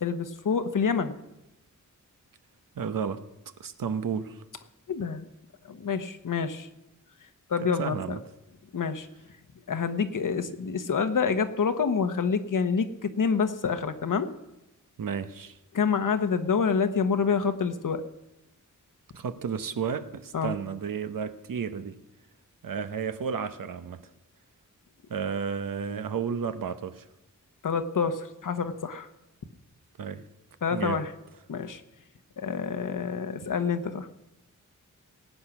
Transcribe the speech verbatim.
البس فوق في اليمن. غلط، اسطنبول. ايه ده؟ ماشي ماشي. طب كانت يلا سهلة هسأل. عامة. ماشي. هديك الس- السؤال ده إجابته رقم، وهخليك يعني ليك اتنين بس آخرك، تمام؟ ماشي. كم عدد الدول التي يمر بها خط الاستواء؟ خط الأسواق، اه استنى، دي ده كتير دي. آه هي فوق العشرة عامة. آه هقول أربعتاشر. تلتاشر، اتحسبت صح. طيب. تلاتة واحد. جامد. ماشي. آه، اسألني انت صح.